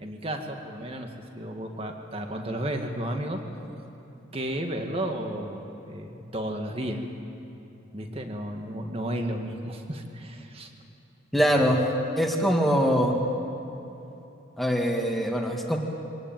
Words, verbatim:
en mi caso, por lo menos, no sé si vos cua- cada cuánto los ves a tus amigos, que verlo eh, todos los días, ¿viste? No, no, no es lo mismo. Claro, es como, eh, bueno, es como